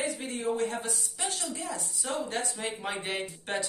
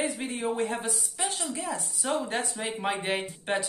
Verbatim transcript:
In today's video we have a special guest, so let's make my day better.